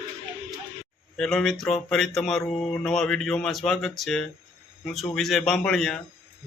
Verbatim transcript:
Hello મિત્રો, ફરી તમારું નવા વિડીયોમાં સ્વાગત છે। હું છું વિજય બાંભણિયા।